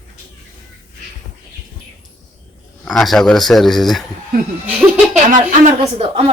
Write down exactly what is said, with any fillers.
আশা করে শেয়ার হয়েছে যে আমার আমার কাছে দাও।